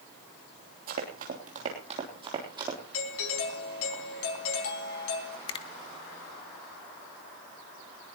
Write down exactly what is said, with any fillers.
(no speech)